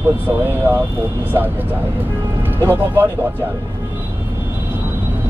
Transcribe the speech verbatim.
分所谓啊，无比萨嘅仔，你冇講講你偌只咧？